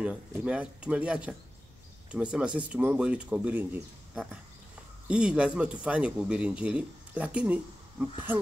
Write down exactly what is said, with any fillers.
tumeliacha. Tumesema sisi tumeomba ili tukahubiri Injili. Ah ah. Hii lazima tufanye kuhubiri Injili, lakini mpango